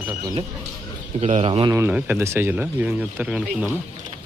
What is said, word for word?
ఇక్కడ రామన్న ఉన్నది పెద్ద సైజులో ఏం చెప్తారు కనుక్కుందాము.